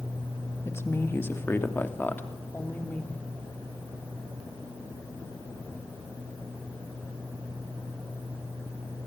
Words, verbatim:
It's me he's afraid of, I thought. Only me.